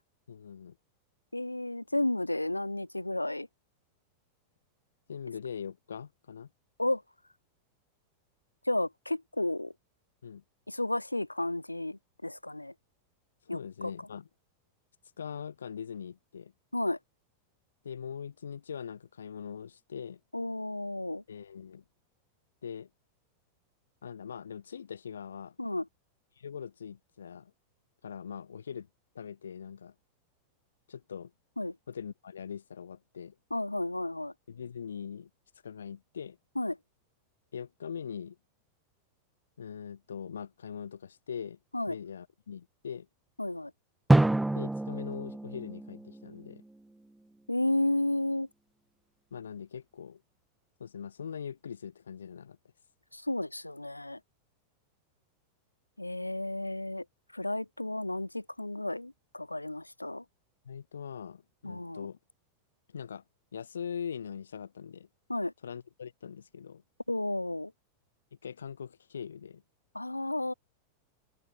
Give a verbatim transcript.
うん。えー、全部で何日ぐらいですか？全部でよっかかな。お、じゃあ結構うん。忙しい感じですかね。4そうですね。まあ、日間。ふつかかんディズニー行って、はい。で、もういちにちはなんか買い物をして、おー、えーで、あ、なんだ、まあ、でも着いた日がは、はい。昼頃着いたから、まあ、お昼食べて、なんか、ちょっと、はい。ホテルの周り歩いてたら終わって、はいはいはいはい。でディズニーふつかかん行って、はい。でよっかめに、うーんと、まあ、買い物とかして、はい。メジャーに行って、はいはい。で、いつかめのお昼に帰ってきたんで、えー、まあ、なんで結構、そうですね、まあ、そんなにゆっくりするって感じじゃなかったです。そうですよね。えー、フライトは何時間ぐらいかかりました？ライトは、ううん。んと、なんか、安いのにしたかったんで、はい。トランジットで行ったんですけど、おー。一回韓国経由で、ああ、